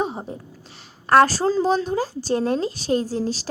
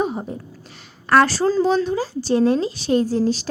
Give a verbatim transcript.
হবে। আসুন বন্ধুরা জেনে নিই সেই জিনিসটা